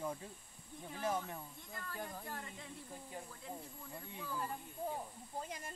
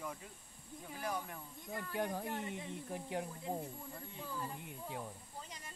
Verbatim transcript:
cho chứ nó lo mèo con chơi nó y con chơi bù nó y con y chơi